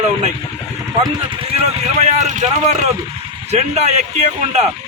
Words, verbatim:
ఉన్నాయి. ఈరోజు ఇరవై ఆరు జనవరి రోజు జెండా ఎక్కియకుండా